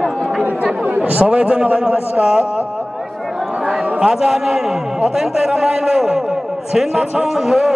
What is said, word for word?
सबैजनालाई नमस्कार। आज हामी अत्यन्तै रमाइलो क्षणमा छौँ। यो